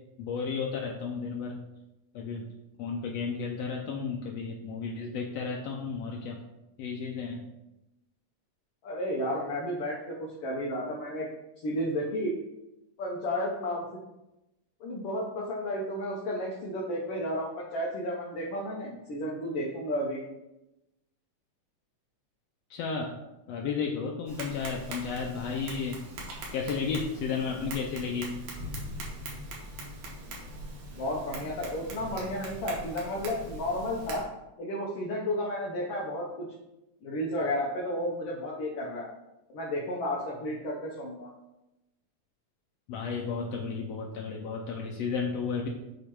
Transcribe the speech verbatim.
Bore ही होता रहता हूँ दिन भर, कभी फ़ोन पे गेम खेलता रहता हूँ, कभी मूवीज़ देखता रहता हूँ, और क्या, यही चीज़ें हैं। अरे यार मैं भी बैठ के कुछ कर ही रहा था। मैंने एक सीरीज देखी, पंचायत नाम से। मुझे बहुत पसंद आई तो मैं उसका नेक्स्ट सीजन देखने जा रहा हूँ। पंचायत सीजन वन देखा मैंने, सीजन टू देखूंगा अभी। अच्छा, अभी देख लो तुम पंचायत पंचायत भाई, कैसी लगी सीजन वन, कैसी लगी? बहुत बढ़िया था। उतना बढ़िया नहीं था सीजन वन, लाइक नॉर्मल था। लेकिन वो सीजन टू का मैंने देखा है बहुत कुछ रील्स वगैरह पे, तो वो मुझे बहुत ये कर रहा है। तो मैं देखूंगा, आज कंप्लीट करके सोऊंगा। भाई बहुत तगड़ी, बहुत तगड़ी, बहुत तगड़ी सीजन टू है।